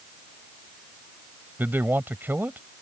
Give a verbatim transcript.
Did they want to kill it?